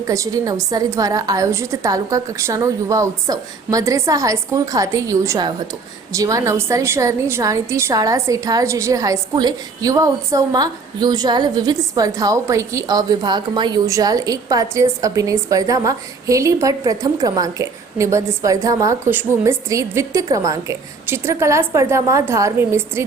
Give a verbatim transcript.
કચેરી નવસારી દ્વારા આયોજિત તાલુકા કક્ષાનો યુવા ઉત્સવ મદ્રેસા હાઈસ્કૂલ ખાતે યોજાયો હતો, જેમાં નવસારી શહેરની જાણીતી શાળા સેઠાર જેજે હાઈસ્કૂલે યુવા ઉત્સવમાં યોજાયેલ વિવિધ સ્પર્ધાઓ પૈકી અ વિભાગમાં યોજાયેલ એક પાત્રીય અભિનય સ્પર્ધામાં હેલી ભટ્ટ પ્રથમ ક્રમાંકે, નિબંધ સ્પર્ધામાં ખુશ્બુ મિસ્ત્રી દ્વિતીય ક્રમાંકે, ચિત્રકલા સ્પર્ધામાં ધાર્મી મિસ્ત્રી